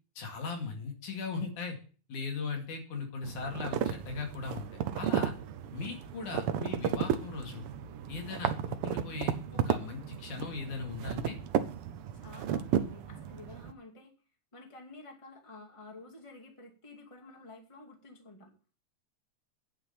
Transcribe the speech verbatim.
చాలా మంచిగా ఉంటాయి. లేదు అంటే కొన్ని కొన్ని సార్లు అవి చెడ్డగా కూడా ఉంటాయి. అలా మీకు కూడా మీ వివాహం రోజు ఏదైనా గుర్తుండిపోయే ఒక మంచి క్షణం ఏదైనా ఉందా అండి? ఆ! ఉందండి. అసలు వివాహం అంటే మనకి అన్ని రకాల ఆహ్, ఆ రోజు జరిగే ప్రతీది కూడా మనం లైఫ్ లాంగ్ గుర్తుంచుకుంటాం.